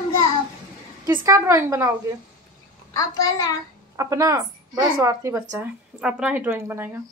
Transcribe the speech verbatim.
किसका ड्राइंग बनाओगे? अपना। अपना? बड़ा स्वार्थी बच्चा है, अपना ही ड्राइंग बनाएगा।